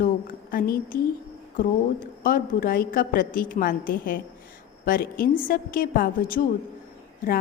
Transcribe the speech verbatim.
लोग अनीति, क्रोध और बुराई का प्रतीक मानते हैं, पर इन सब के बावजूद